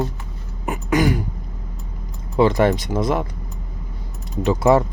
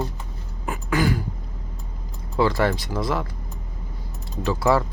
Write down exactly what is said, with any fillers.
Повертаємося назад до карт.